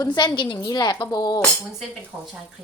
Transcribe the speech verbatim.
วุ้นเส้นกินอย่างนี้แหละป้าโบวุ้นเส้นเป็นของชาคริส